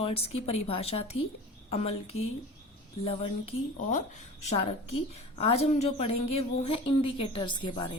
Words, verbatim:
Salts की परिभाषा थी अम्ल की, लवण की और क्षारक की। आज हम जो पढ़ेंगे वो है इंडिकेटर्स के बारे